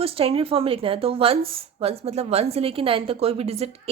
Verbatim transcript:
standard form में लिखना है तो वंस वंस मतलब वन से लेके नाइन तक कोई भी डिजिट